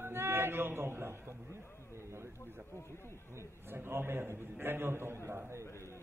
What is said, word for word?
Gagnons ton plat. Sa grand-mère a dit, gagnons ton plat.